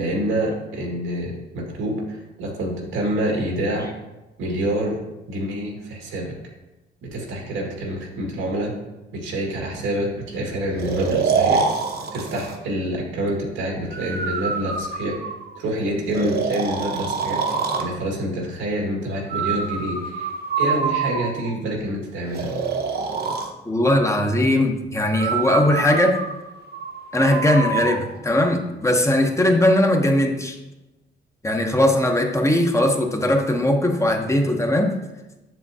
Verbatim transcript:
لأن إن مكتوب: لقد تم إيداع مليار جنيه في حسابك. بتفتح كده، بتكلم خدمة العملاء، بتشيك على حسابك، بتلاقي فعلا إن المبلغ صحيح. تفتح الأكونت بتاعك، بتلاقي إن المبلغ صحيح. تروح الاي تي ام، بتلاقي إن المبلغ صحيح. يعني خلاص أنت تخيل إن أنت معاك مليار جنيه. إيه أول حاجة هتيجي في بالك إن أنت تعملها؟ والله العظيم يعني هو اول حاجه انا هتجنن غالبا، تمام، بس هنفترض بقى ان انا ما اتجننتش. يعني خلاص انا بقيت طبيعي خلاص، وتداركت الموقف وعديت وتمام.